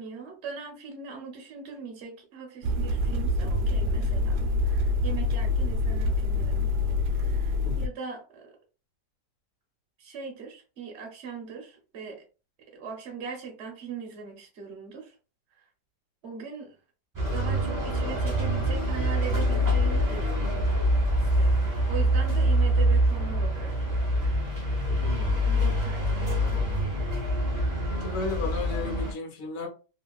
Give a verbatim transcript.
Dönem filmi ama düşündürmeyecek hafif bir filmse okey mesela. Yemek yerken izlenen filmlerim. Ya da şeydir, bir akşamdır ve o akşam gerçekten film izlemek istiyorumdur. O gün daha çok içine çekebilecek, hayal edebileceğim bir film. O yüzden de I M D B puanı olarak. Böyle bana önerebileceğim filmler